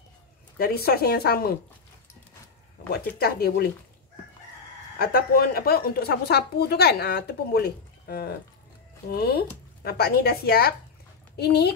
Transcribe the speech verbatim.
dari sos yang sama. Buat cecah dia boleh. Ataupun apa untuk sapu-sapu tu kan. Ah tu pun boleh. Ha. Ni nampak ni dah siap. Ini